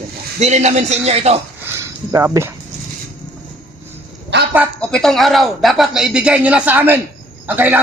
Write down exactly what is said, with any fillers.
Bilin namin sa inyo ito. Grabe. Apat o pitong araw, dapat maibigay nyo na sa amin ang kailangan.